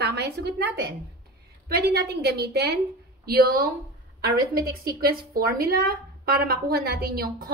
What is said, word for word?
tama yung sagot natin. Pwede natin gamitin yung arithmetic sequence formula para makuha natin yung